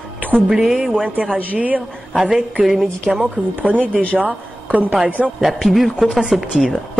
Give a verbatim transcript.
troubler ou interagir avec les médicaments que vous prenez déjà, comme par exemple la pilule contraceptive.